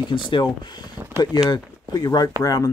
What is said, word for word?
You can still put your put your rope around and